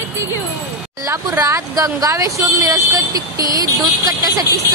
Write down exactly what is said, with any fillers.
लापूरात गंगा वेशम मिरजकर तिकटी दूध कट्ट्यासाठी